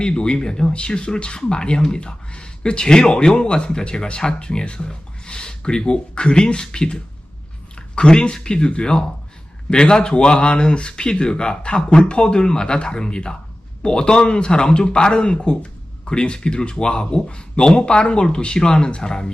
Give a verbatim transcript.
놓이면요 실수를 참 많이 합니다. 제일 어려운 것 같습니다. 제가 샷 중에서요. 그리고 그린 스피드. 그린 스피드도요. 내가 좋아하는 스피드가 다 골퍼들마다 다릅니다. 뭐 어떤 사람은 좀 빠른 코, 그린 스피드를 좋아하고 너무 빠른 걸 또 싫어하는 사람이